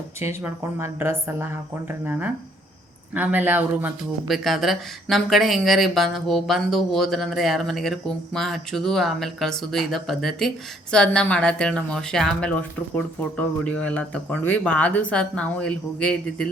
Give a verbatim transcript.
Change ಮಾಡ್ಕೊಂಡು ಮತ್ತೆ dress ಎಲ್ಲ ಹಾಕ್ಕೊಂಡ್ರಿ ನಾನು. ಆಮೇಲೆ ಅವರು ಮತ್ತು ಹೋಗ್ಬೇಕಾದ್ರೆ ನಮ್ಮ ಕಡೆ ಹೆಂಗಾರಿ ಬಂದು ಹೋ ಬಂದು ಹೋದ್ರಂದ್ರೆ ಯಾರ ಮನೆಗಾರಿ ಕುಂಕುಮ ಹಚ್ಚೋದು ಆಮೇಲೆ ಕಳಿಸೋದು ಇದೇ ಪದ್ಧತಿ. ಸೊ ಅದನ್ನ ಮಾಡತ್ತೇಳಿ ನಮ್ಮ ಔಷಧಿ. ಆಮೇಲೆ ಅಷ್ಟರು ಕೂಡ ಫೋಟೋ ವಿಡಿಯೋ ಎಲ್ಲ ತೊಗೊಂಡ್ವಿ. ಭಾಳ ದಿವಸ ಆತು ನಾವು ಇಲ್ಲಿ ಹೋಗೇ ಇದ್ದಿದ್ದಿಲ್ಲ.